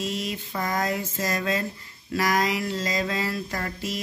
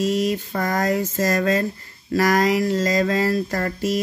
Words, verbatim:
five, seven, nine, eleven, thirteen,